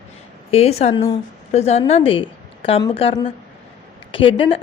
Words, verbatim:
ਇਹ ਸਾਨੂੰ ਰੋਜ਼ਾਨਾ ਦੇ ਕੰਮ ਕਰਨ, ਖੇਡਣ